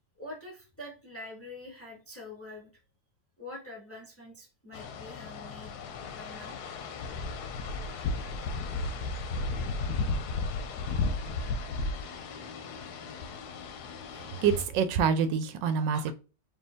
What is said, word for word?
What if that library had survived? What advancements might we have made by now? It's a tragedy on a massive